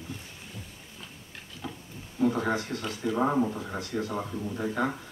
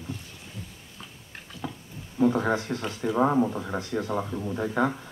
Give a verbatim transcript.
Moltes gràcies, Esteve, moltes gràcies a la Filmoteca.